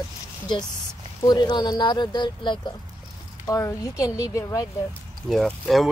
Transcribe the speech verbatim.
just put yeah. it on another dirt, like a, or you can leave it right there. Yeah, and